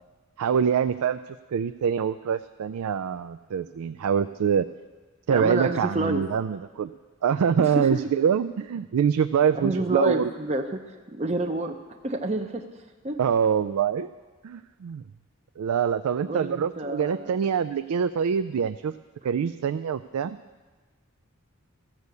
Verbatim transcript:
حاول يعني فاهم تشوف كارير تاني او ورك لايف تانية. ت- يعني حاول ت- يا عم انا عايز تبعدك اشوف عن لايف. الهم ده كله. مش كده؟ عايزين نشوف لايف عايز اشوف ونشوف لايف ورك. لايف غير الورك. اه والله. لا لا، طب انت قول لي انت. جربت مجالات تانية قبل كده؟ طيب يعني شفت كارير تانية وبتاع؟